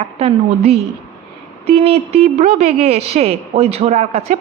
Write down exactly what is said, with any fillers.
একটা নদী। তিনি তীব্র বেগে এসে ওই ঝোড়ার কাছে